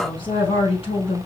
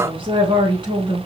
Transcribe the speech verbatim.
So I've already told them